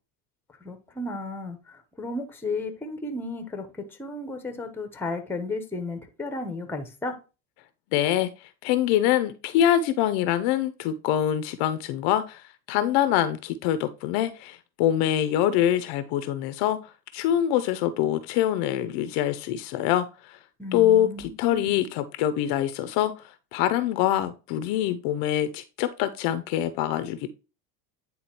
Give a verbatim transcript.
그렇구나. 그럼 혹시 펭귄이 그렇게 추운 곳에서도 잘 견딜 수 있는 특별한 이유가 있어? 네, 펭귄은 피하 지방이라는 두꺼운 지방층과 단단한 깃털 덕분에 몸에 열을 잘 보존해서 추운 곳에서도 체온을 유지할 수 있어요. 또 음. 깃털이 겹겹이 나 있어서 바람과 물이 몸에 직접 닿지 않게 막아주기